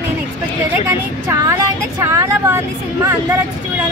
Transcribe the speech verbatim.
నేను ఎక్స్పెక్ట్ చేయలేదు, కానీ చాలా అంటే చాలా బాగుంది సినిమా. అందరూ వచ్చి చూడాలి.